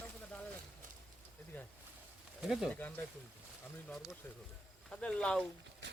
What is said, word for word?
দেখেছো? আমি নরবর শেষ হবে। লাউ